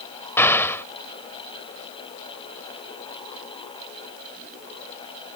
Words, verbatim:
(no speech)